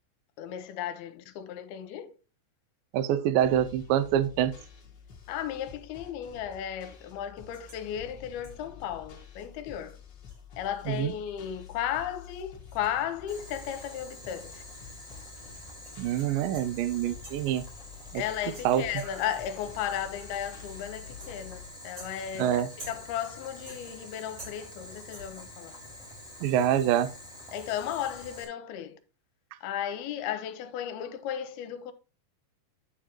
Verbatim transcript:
A minha cidade, desculpa, eu não entendi. A sua cidade, ela tem quantos habitantes? A minha é pequenininha, é, eu moro aqui em Porto Ferreira, interior de São Paulo, bem interior. Ela tem uhum. quase, quase setenta mil habitantes. Não é bem, bem pequenininha. É ela é salto. pequena, é comparada a Indaiatuba, ela é pequena. Ela é, é. fica próximo de Ribeirão Preto, não sei se você já ouviu falar. Já, já. Então, é uma hora de Ribeirão Preto. Aí, a gente é conhe- muito conhecido como